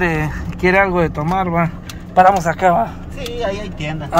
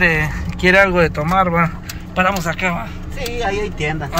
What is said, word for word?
Eh, quiere algo de tomar, va. Paramos acá, va. Sí, ahí hay tiendas.